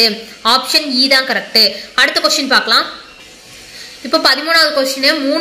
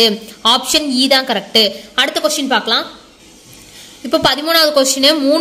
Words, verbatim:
Option இ தான் correct. அடுத்த question பார்க்கலாம். இப்போ பதிமூணாவது क्वेश्चन மூணு